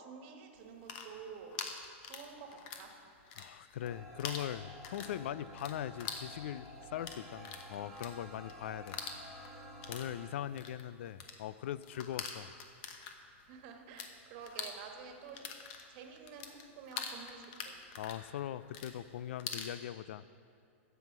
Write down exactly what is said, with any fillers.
준비해 두는 것도 좋은 것 같다. 아, 그래, 그런 걸 평소에 많이 봐놔야지 지식을 쌓을 수 있잖아. 어, 그런 걸 많이 봐야 돼. 오늘 이상한 얘기 했는데 어 그래도 즐거웠어. 그러게, 나중에 또 재밌는 꿈꾸면 공유해줄게. 아, 서로 그때도 공유하면서 이야기해보자.